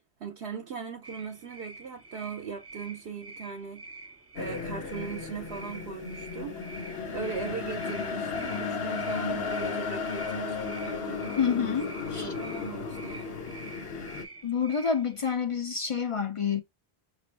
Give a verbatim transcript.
Hani kendi kendine kurumasını bekle. Hatta o yaptığım şeyi bir tane e, kartonun içine falan koymuştu. Öyle eve getirmiştim. Hı hı. Burada da bir tane biz şey var, bir